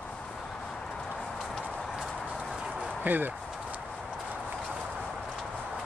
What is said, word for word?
Hey there.